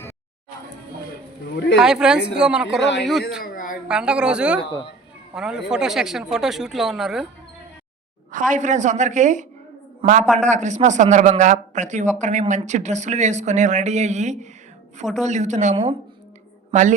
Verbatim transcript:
Hi friends, ఇదిగో మన కుర్రోళ్ళు యూత్ పండగ రోజు మన వాళ్ళు ఫోటో సెక్షన్ ఫోటో షూట్లో ఉన్నారు. హాయ్ ఫ్రెండ్స్ అందరికీ, మా పండగ క్రిస్మస్ సందర్భంగా ప్రతి ఒక్కరిని మంచి డ్రెస్సులు వేసుకొని రెడీ అయ్యి ఫోటోలు దిగుతున్నాము. మళ్ళీ